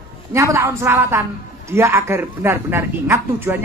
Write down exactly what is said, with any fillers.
Nyapa takon selawatan, dia agar benar-benar ingat tujuannya